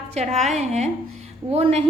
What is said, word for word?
चढ़ाए हैं वो नहीं